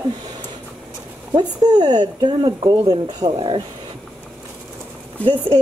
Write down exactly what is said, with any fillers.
What's the Derma Golden color? This is